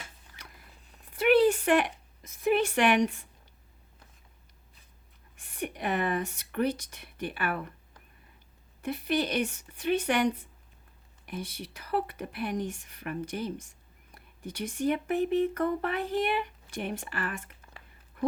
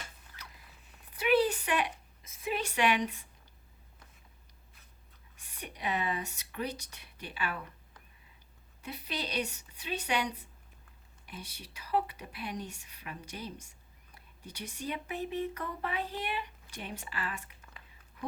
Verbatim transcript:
three cent, three cents, uh, screeched the owl. The fee is three cents. And she took the pennies from James. Did you see a baby go by here? James asked.